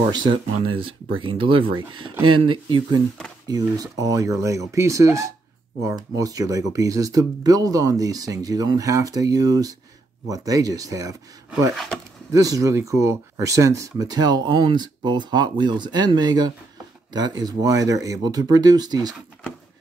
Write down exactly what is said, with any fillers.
or sit on his bricking delivery. And you can use all your Lego pieces, or most of your Lego pieces, to build on these things. You don't have to use what they just have. But this is really cool. Or since Mattel owns both Hot Wheels and Mega, that is why they're able to produce these